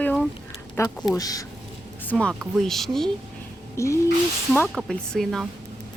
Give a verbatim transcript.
Також смак вишні і смак апельсина.